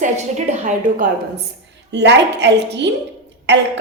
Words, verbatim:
saturated hydrocarbons like alkene, alkyne.